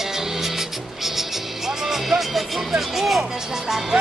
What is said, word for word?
¡Vamos, Santos, Super Bowl!